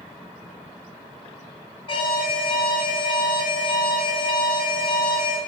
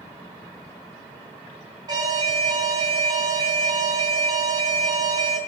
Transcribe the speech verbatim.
(no speech)